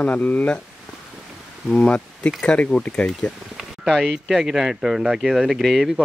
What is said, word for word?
നല്ല മത്തിക്കറി കൂട്ടി കഴിക്കാം. ടൈറ്റ് ആക്കിയിട്ടാണ് കേട്ടോ ഉണ്ടാക്കിയത്. അതിൻ്റെ ഗ്രേവി